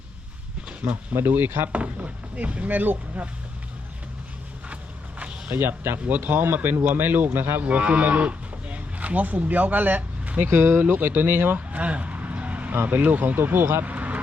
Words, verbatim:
มามาดูอีกครับนี่เป็นแม่ลูกนะครับขยับจากวัวท้องมาเป็นวัวแม่ลูกนะครับวัวคู่แม่ลูกวัวฝูงเดียวกันแหละนี่คือลูกไอ้ตัวนี้ใช่ไหมอ่าอ่าเป็นลูกของตัวผู้ครับ